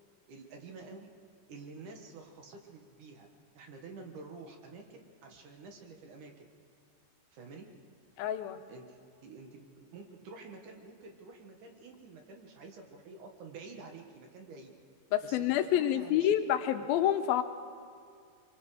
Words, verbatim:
القديمه قوي اللي الناس لخصت لك بيها. احنا دايما بنروح اماكن عشان الناس اللي في الاماكن، فاهماني؟ ايوه. انت انت ممكن تروحي مكان، ممكن تروحي مكان انت المكان مش عايزه تروحيه اصلا، بعيد عليكي، مكان بعيد، بس, بس الناس اللي فيه بحبهم ف